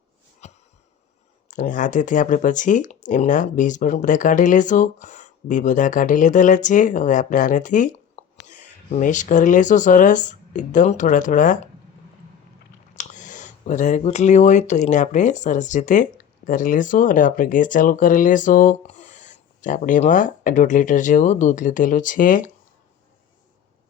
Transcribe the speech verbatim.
અને હાથેથી આપણે પછી એમના બીજ પણ બધા કાઢી લઈશું. બી બધા કાઢી લીધેલા છે. હવે આપણે આનેથી મેશ કરી લઈશું સરસ એકદમ. થોડા થોડા વધારે ગુટલી હોય તો એને આપણે સરસ રીતે કરી લઈશું. અને આપણે ગેસ ચાલુ કરી લઈશું. આપણે એમાં દોઢ લીટર જેવું દૂધ લીધેલું છે.